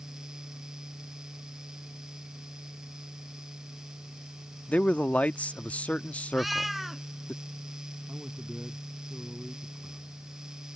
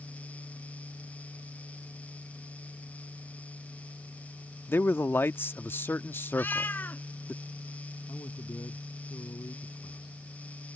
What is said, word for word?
They were the lights of a certain circle. I went to bed thoroughly depressed.